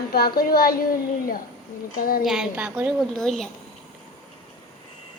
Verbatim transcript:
ഞാൽപ്പാക്കൊരു വാല്യൂല്ല ഞാൽപ്പാക്കൊരു കുന്തമില്ല.